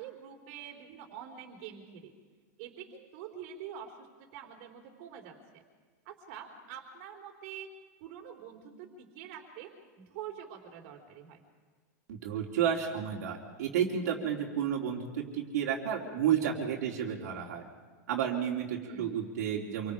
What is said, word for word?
গ্রুপে বিভিন্ন online game খেলি। এতে কিন্তু ধীরে, ধীরে অস্বস্তিটা আমাদের মধ্যে কমে যাচ্ছে। আচ্ছা, আপনার মতে পুরনো বন্ধুত্ব টিকিয়ে রাখতে ধৈর্য কতটা দরকারি হয়? ধৈর্য আর সময় দেওয়া এটাই কিন্তু আপনার যে পূর্ণ বন্ধুত্ব টিকিয়ে রাখার মূল চাবিকাঠি হিসেবে ধরা হয়। আবার নিয়মিত ছোট হুম, উদ্বেগ যেমন